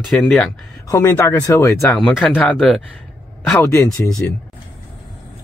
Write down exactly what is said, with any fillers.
天亮，后面搭个车尾站，我们看它的耗电情形。